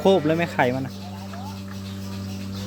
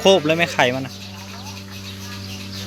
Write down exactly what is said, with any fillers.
โคบเลยไหมไข่มัน